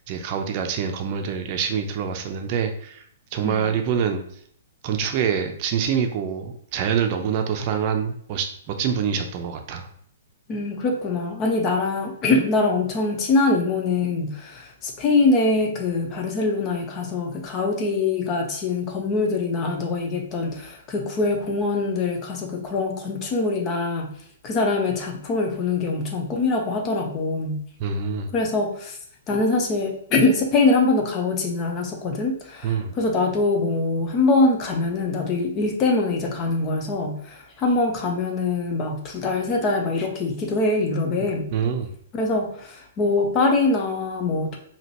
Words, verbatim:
이제 가우디가 지은 건물들 열심히 둘러봤었는데 정말 이분은 건축에 진심이고 자연을 너무나도 사랑한 멋, 멋진 분이셨던 것 같아. 음, 그랬구나. 아니, 나랑, 나랑 엄청 친한 이모는 스페인의 그 바르셀로나에 가서 그 가우디가 지은 건물들이나 너가 얘기했던 그 구엘 공원들 가서 그 그런 건축물이나 그 사람의 작품을 보는 게 엄청 꿈이라고 하더라고. 음, 그래서 나는 사실 스페인을 한 번도 가보지는 않았었거든. 음, 그래서 나도 뭐 한 번 가면은 나도 일, 일 때문에 이제 가는 거라서 한 번 가면은 막 두 달, 세 달 막 이렇게 있기도 해, 유럽에. 음, 그래서 뭐 파리나 뭐